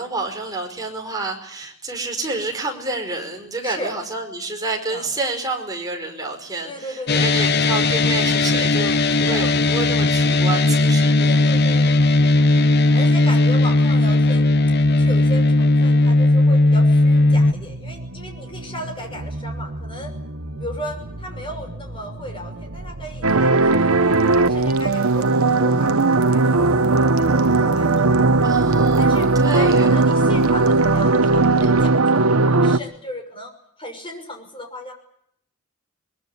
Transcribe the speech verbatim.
网上聊天的话，就是确实是看不见人，就感觉是，好像你是在跟嗯。线上的一个人聊天，对对对对对。然后点不上对面是谁，就不会有不会那么直观其实。对对对对对。而且感觉网上聊天，就是有一些成分，它就是会比较虚假一点。因为因为你可以删了改，改了删嘛，可能比如说他没有那么会聊天，但他可以时间感两个人但是哦，如果可能你对。现场的交流是很讲究、很深，就是可能很深层次的话，像